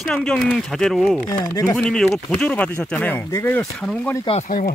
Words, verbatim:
친환경 자재로 네, 농부님이 이거 보조로 받으셨잖아요. 네, 내가 이걸 사놓은 거니까 사용을